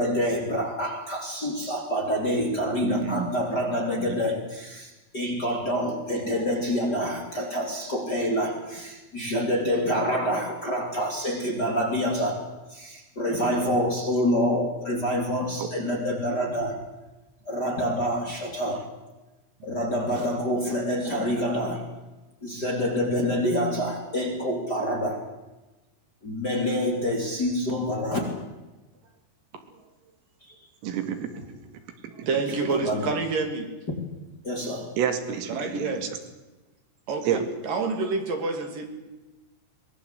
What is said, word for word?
Ede braka susa padane karina anta brada negede ikodo petenejiana kataskopela jadete parada krata sekibaladiata. Revive us, O Lord, revive us in the berada radaba shata radabada kofre entarigada zede de benediata eko parada mele de sizo barada. Thank you, Holy Spirit. Can you hear me? Yes, sir. Yes, please. Right here. Okay. Yeah. I want you to lift your voice and say,